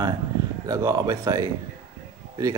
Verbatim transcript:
แล้วก็เอาไปใส่วิธี